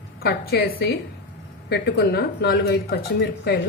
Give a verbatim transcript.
cut చేసి పెట్టుకున్న నాలుగైదు పచ్చిమిరపకాయలు